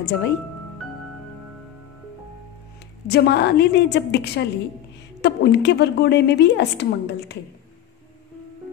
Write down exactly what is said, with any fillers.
जवाई, जमाली ने जब दीक्षा ली तब उनके वरघोड़े में भी अष्टमंगल थे।